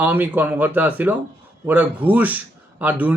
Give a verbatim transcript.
আওয়ামী কর্মকর্তা ছিল, ওরা ঘুষ আর